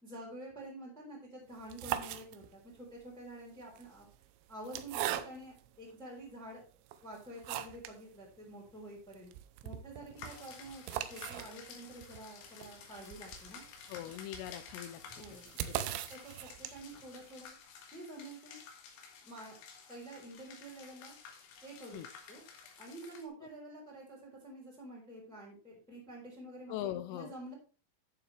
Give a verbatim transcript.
जगवेपर्यंत म्हणतात ना त्याच्यात घाण गोळा ठेवतात. मग छोट्या छोट्या झाडांची आपण आवर्जून आणि एक जरी झाड वाचवायचं वगैरे बघितलं ते मोठं होईपर्यंत. मोठं झालं की काय प्रॉब्लेम होतो, छोटं आलेपर्यंत त्याला आपल्याला काळजी लागते ना. हो, निगा राखावी लागते. त्याचं प्रत्येकाने थोडं थोडं हे जमेल की मा पहिला इंडिव्हिज्युअल लेवलला हे करू शकतो. आणि जर मोठ्या लेवलला करायचं असेल तसं मी जसं म्हटले प्लांट ट्री प्लांटेशन वगैरे जमलं